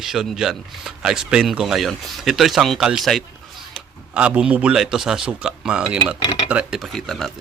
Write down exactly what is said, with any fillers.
dyan. Ha-explain ko ngayon. Ito isang calcite. Ah, bumubula ito sa suka, mga kagimat. Try, ipakita natin.